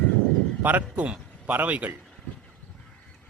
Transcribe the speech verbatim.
பறக்கும் பறவைகள்.